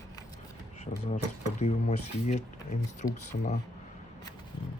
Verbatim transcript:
Ще зараз подивимось, є інструкція на